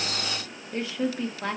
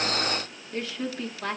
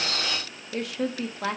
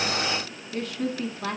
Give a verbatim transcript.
There should be flat